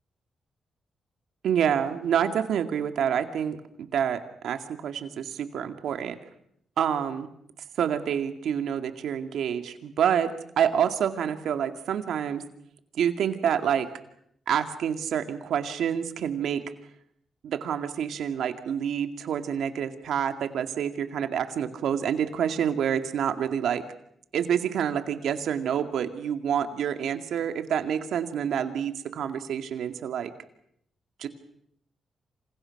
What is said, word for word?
Yeah, no, I definitely agree with that. I think that asking questions is super important, um, so that they do know that you're engaged. But I also kind of feel like sometimes, do you think that like asking certain questions can make the conversation like lead towards a negative path? Like, let's say if you're kind of asking a close-ended question where it's not really like, it's basically kind of like a yes or no, but you want your answer, if that makes sense. And then that leads the conversation into like, just